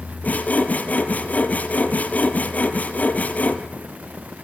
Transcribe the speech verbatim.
(no speech)